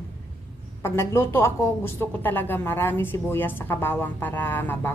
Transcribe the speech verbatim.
Pag nagluto ako, gusto ko talaga maraming sibuyas sa bawang para mabango.